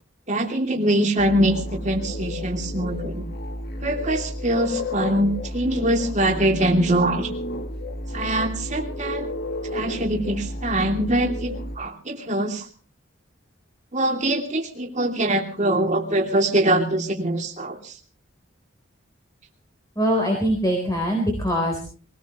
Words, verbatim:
That integration makes the transition smoother. Purpose feels continuous rather than dry. I accept that it actually takes time, but it, it heals. Well, do you think people cannot grow a purpose without losing themselves? Well, I think they can because